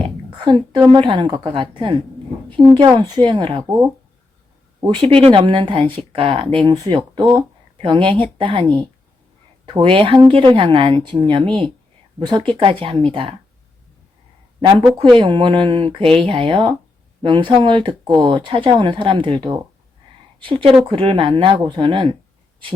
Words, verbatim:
큰 뜸을 하는 것과 같은 힘겨운 수행을 하고 오십 일이 넘는 단식과 냉수욕도 병행했다 하니 도의 한기를 향한 집념이 무섭기까지 합니다. 남북후의 용모는 괴이하여 명성을 듣고 찾아오는 사람들도 실제로 그를 만나고서는